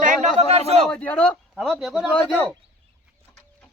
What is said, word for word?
Time ના બગાડશો. હવે ભેગો ના થજો.